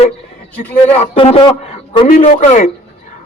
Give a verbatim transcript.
शिकलेले अत्यंत कमी लोक आहेत.